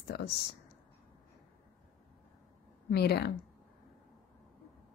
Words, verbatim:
Mira,